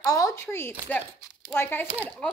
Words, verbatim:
all treats that, like I said, all